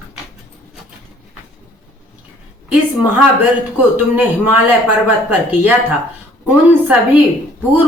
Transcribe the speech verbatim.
इस महाव्रत को तुमने हिमालय पर्वत पर किया था, उन सभी पूर्व